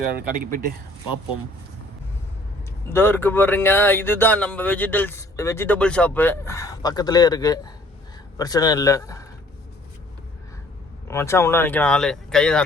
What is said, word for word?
கடைக்கு போயிட்டு பார்ப்போம். இதோ இருக்கு பாருங்க, இதுதான் நம்ம வெஜிடபிள்ஸ் வெஜிடபிள் ஷாப்பு. பக்கத்துலேயே இருக்கு, பிரச்சனை இல்லை. மச்சான் உள்ள நினைக்கிறேன் ஆளு கையை